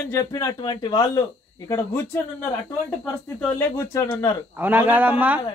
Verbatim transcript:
అని చెప్పినటువంటి వాళ్ళు ఇక్కడ కూర్చొని ఉన్నారు. అటువంటి పరిస్థితుల్లో కూర్చొని ఉన్నారు. అవునా కాదమ్మా?